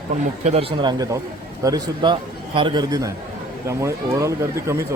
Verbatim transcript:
पण मुख्य दर्शन रांगेत आहोत, तरीसुद्धा फार गर्दी नाही, त्यामुळे ओव्हरऑल गर्दी कमीच